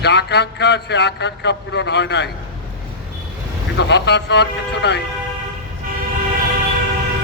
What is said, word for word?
যে আকাঙ্ক্ষা, সে আকাঙ্ক্ষা পূরণ হয় নাই, কিন্তু হতাশ হওয়ার কিছু নাই।